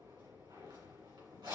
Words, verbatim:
(no speech)